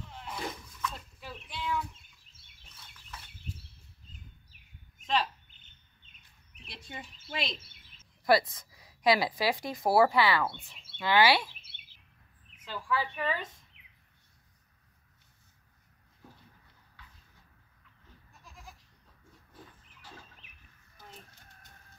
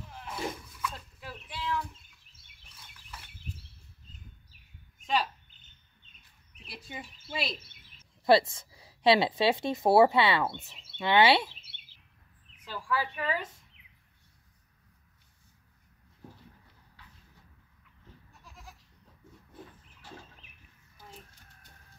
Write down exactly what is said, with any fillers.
Put the goat down. So, to get your weight, puts him at fifty-four pounds. All right? So Harker's